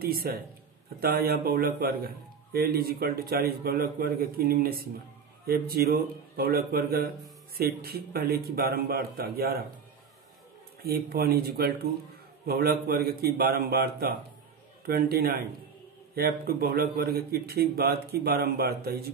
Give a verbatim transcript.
तीस है, अतः यह बहुलक वर्ग है। एल इज इक्वल टू चालीस बहुलक वर्ग की निम्न सीमा। एफ जीरो बहुलक वर्ग से ठीक पहले की बारंबारता ग्यारह। F one is equal to बहुलक वर्ग की बारंबारता उनतीस। एफ टू बहुलक वर्ग की ठीक बाद की बारंबारता